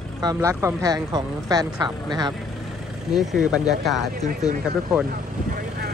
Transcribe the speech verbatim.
ความรักความแพงของแฟนคลับนะครับนี่คือบรรยากาศจริงๆครับทุกคน